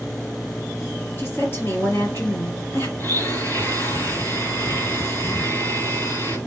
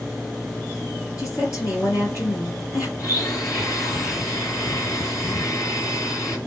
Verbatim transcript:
She said to me one afternoon,